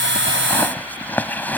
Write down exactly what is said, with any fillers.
(no speech)